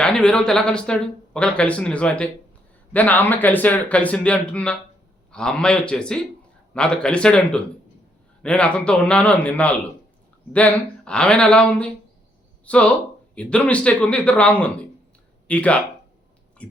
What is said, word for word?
కానీ వేరే వాళ్ళతో ఎలా కలుస్తాడు? ఒకవేళ కలిసింది నిజమైతే దెన్ ఆ అమ్మాయి కలిసే కలిసింది అంటున్నా, ఆ అమ్మాయి వచ్చేసి నాతో కలిసాడు అంటుంది, నేను అతనితో ఉన్నాను అని నిన్నాళ్ళు, దెన్ ఆమెను ఎలా ఉంది? సో ఇద్దరు మిస్టేక్ ఉంది, ఇద్దరు రాంగ్ ఉంది. ఇక